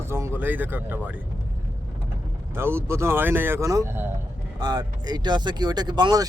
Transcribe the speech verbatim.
জঙ্গল। এই দেখো একটা বাড়ি, তা উদ্বোধন হয় নাই এখনো। আর এইটা আছে কি, ওইটা কি বাংলাদেশ